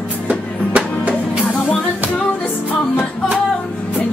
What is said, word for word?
I don't wanna do this on my own.